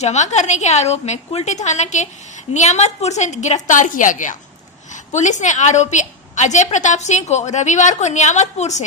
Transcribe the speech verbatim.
जमा करने के आरोप में कुल्टी थाना के नियामतपुर से गिरफ्तार किया गया। पुलिस ने आरोपी अजय प्रताप सिंह को रविवार को नियामतपुर से